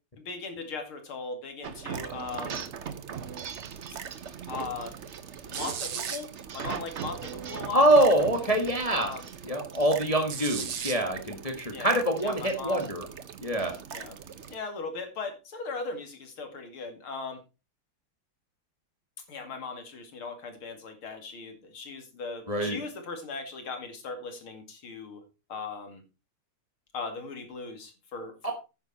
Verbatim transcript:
big into Jethro Tull, big into um, uh, Motley. My mom like Motley. Oh, okay, yeah, um, yeah. All the young dudes. Yeah, I can picture. Yeah, kind of a yeah, one-hit wonder. Yeah. yeah. Yeah, a little bit, but some of their other music is still pretty good. Um, yeah, my mom introduced me to all kinds of bands like that. She she's the right. she was the person that actually got me to start listening to um, uh, the Moody Blues for. for oh.